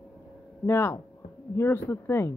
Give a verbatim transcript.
Now, here's the thing.